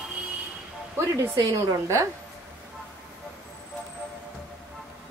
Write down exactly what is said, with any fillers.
ഒരു ഡിസൈൻ കൂടെ ഉണ്ട്.